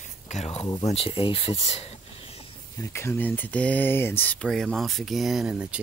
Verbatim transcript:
Got a whole bunch of aphids. Gonna come in today and spray them off again, and the